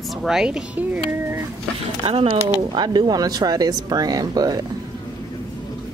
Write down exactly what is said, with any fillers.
It's right here. I don't know. I do want to try this brand, but